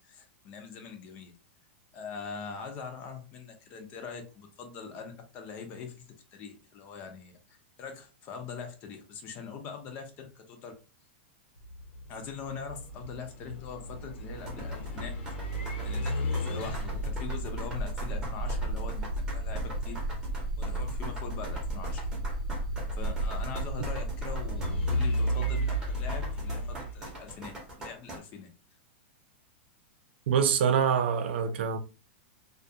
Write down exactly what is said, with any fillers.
من ايام الزمن الجميل. آه عايز اعرف منك كده، انت ايه رايك وبتفضل أن- اكتر لعيبه ايه في في التاريخ، اللي هو يعني ايه رايك في افضل لاعب في التاريخ؟ بس مش هنقول بقى افضل لاعب في التاريخ كتوتال، عايزين اللي هو نعرف افضل لاعب في التاريخ اللي هو في فتره اللي هي اللي قبل الالفينات، اللي كان جزء لوحده، كان في جزء اللي هو من ألفين ل ألفين وعشرة اللي هو اللي كان فيها لعيبه كتير، ولا هو في مفعول بعد ألفين وعشرة. فانا عايز اخد رايك كده وتقول لي انت بتفضل مين اكتر لاعب في اللي هي فتره الالفينات اللي هي قبل الالفينات. بص انا